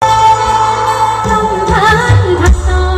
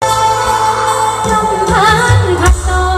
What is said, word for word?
(no speech)